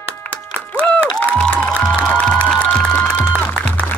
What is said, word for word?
(no speech)